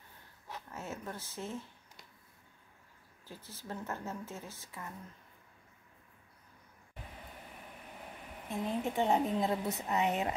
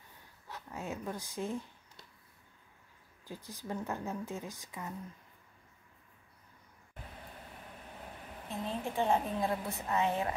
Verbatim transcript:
air bersih, cuci sebentar dan tiriskan. Ini kita lagi ngerebus air